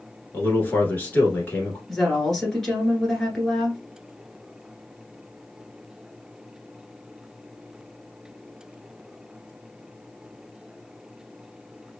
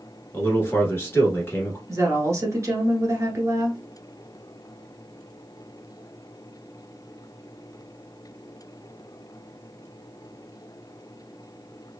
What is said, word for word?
A little farther still, they came... Is that all? Said the gentleman with a happy laugh.